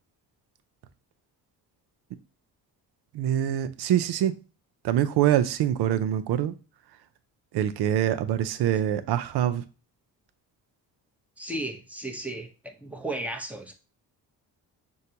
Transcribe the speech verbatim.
Me- Sí, sí, sí. También jugué al cinco ahora que me acuerdo. El que aparece Ahab. Sí, sí, sí. Eh, Juegazos.